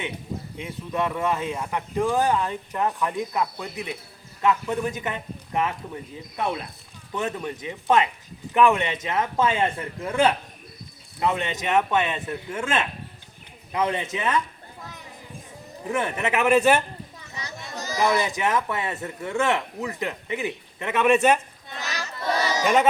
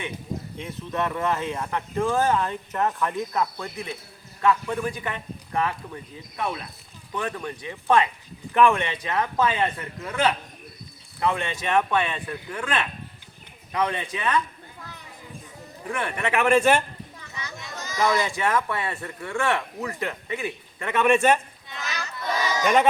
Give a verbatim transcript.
हे सुद्धा र आहे. आता ट च्या खाली काकपद दिले. काकपद म्हणजे काय? काक म्हणजे कावळा, पद म्हणजे पाय. कावळ्याच्या पायासारखं र, कावळ्याच्या पायासारखं र, कावळ्याच्या र. त्याला काय म्हणायचं? कावळ्याच्या पायासारखं र उलट, है की नाही? त्याला काय म्हणायचं? त्याला